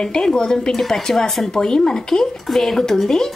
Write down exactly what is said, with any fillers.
అంటే గోధుమ పిండి పచ్చివాసన పోయి మనకి వేగుతుంది.